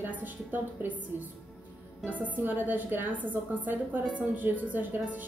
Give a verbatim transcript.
graças que tanto preciso. Nossa Senhora das Graças, alcançai do coração de Jesus as graças